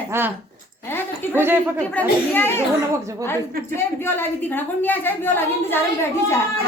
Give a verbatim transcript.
पूजा पकड़ बघ जो बघ जो लागी ती घणा कोण न्याय आहे बियो लागी ती जाऊन बैठी जा